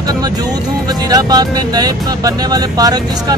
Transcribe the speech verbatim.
मौजूद हूँ वजीराबाद में नए बनने वाले पार्क जिसका